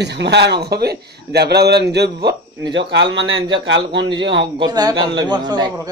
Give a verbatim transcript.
ঝামেলা নকবি যাবৰা নিজ বিপদ নিজ কাল মানে নিজ কাল কোন নিজে গত গান লাগে